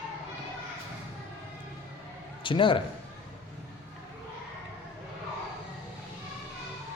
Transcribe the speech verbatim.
చిన్నగా రా.